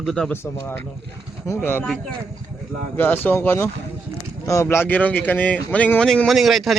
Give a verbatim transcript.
Guta basta mga ano. Oh, grabe. Gaasong ko ano. Oh, vlogger og ikani. Morning morning morning right hand.